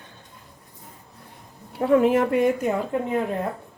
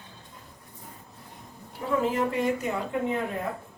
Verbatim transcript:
तो हमने यहाँ पे तैयार करनी है रैप।